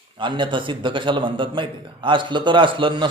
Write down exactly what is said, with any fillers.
अन्यथा सिद्ध कशाला म्हणतात माहिती आहे का? असलं तर असलं,